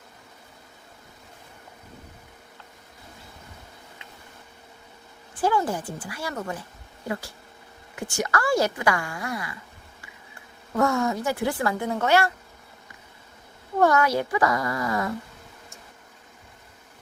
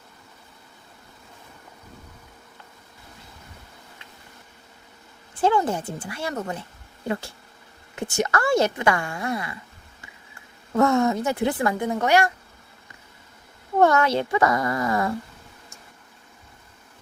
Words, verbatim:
새로운 데가 진짜 하얀 부분에 이렇게. 그치? 아 예쁘다. 와 민찬이 드레스 만드는 거야? 와 예쁘다.